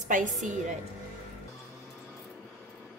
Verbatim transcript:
spicy, right?